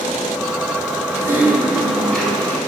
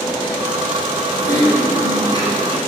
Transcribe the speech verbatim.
(no speech)